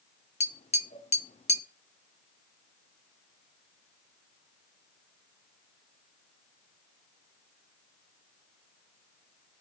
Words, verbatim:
(no speech)